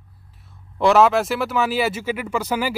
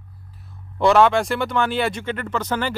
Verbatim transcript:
और आप ऐसे मत मानिए एजुकेटेड पर्सन है,